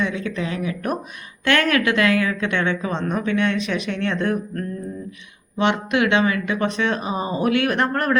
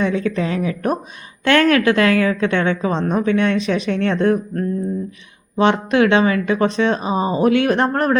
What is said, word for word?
അതിലേക്ക് തേങ്ങ ഇട്ടു. തേങ്ങ ഇട്ട് തേങ്ങയൊക്കെ തിളക്ക് വന്നു. പിന്നെ അതിന് ശേഷം ഇനി അത് വറുത്ത് ഇടാൻ വേണ്ടിയിട്ട് കുറച്ച് ഒലീവ്, നമ്മളിവിടെ